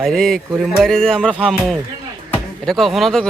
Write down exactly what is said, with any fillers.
আরে করিম ভাইরে যে আমরা ফামু এটা কখনো তো